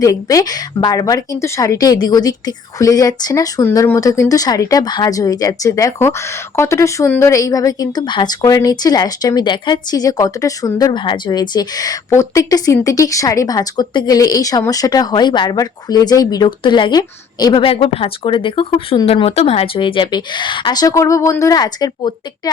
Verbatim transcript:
দেখবে বারবার কিন্তু শাড়িটা এদিক ওদিক থেকে খুলে যাচ্ছে না, সুন্দর মতো কিন্তু শাড়িটা ভাঁজ হয়ে যাচ্ছে। দেখো কতটা সুন্দর এইভাবে কিন্তু ভাঁজ করে নিচ্ছি। লাস্টে আমি দেখাচ্ছি যে কতটা সুন্দর ভাঁজ হয়েছে। প্রত্যেকটা সিনথেটিক শাড়ি ভাঁজ করতে গেলে এই সমস্যাটা হয়, বারবার খুলে যায়, বিরক্ত লাগে। এইভাবে একবার ভাঁজ করে দেখো, খুব সুন্দর মতো ভাঁজ হয়ে যাবে। আশা করবো বন্ধুরা আজকের প্রত্যেকটা